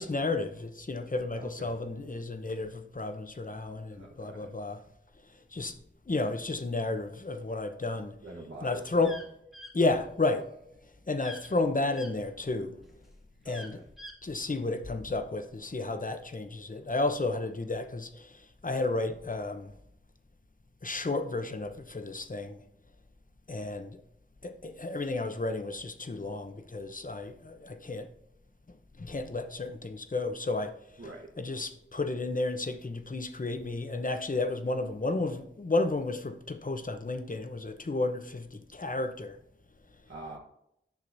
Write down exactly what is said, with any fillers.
narrative. It's, you know, Kevin Michael Sullivan is a native of Providence, Rhode Island, and blah, blah, blah. Just, you know, it's just a narrative of what I've done. And I've thrown, yeah, right. And I've thrown that in there too. And to see what it comes up with, to see how that changes it. I also had to do that because I had to write um, a short version of it for this thing. And everything I was writing was just too long because I I can't can't let certain things go. So I right. I just put it in there and said, "Could you please create me?" And actually, that was one of them. One of one of them was for to post on LinkedIn. It was a two hundred fifty character. Uh.